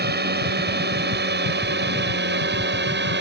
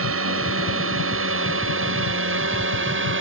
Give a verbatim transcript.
(no speech)